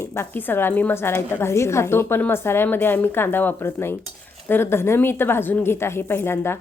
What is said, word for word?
बाकी सगळा मी मसाला इथं घरी खातो, पण मसाल्यामध्ये आम्ही कांदा वापरत नाही. तर धन मी इथं भाजून घेत आहे पहिल्यांदा.